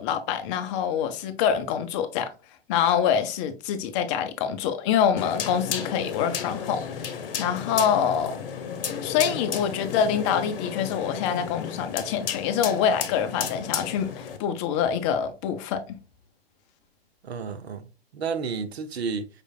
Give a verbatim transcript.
老板，然后我是个人工作这样，然后我也是自己在家里工作，因为我们公司可以 work from home， 然后所以我觉得领导力的确是我现在在工作上比较欠缺，也是我未来个人发展想要去补足的一个部分。嗯嗯，那你自己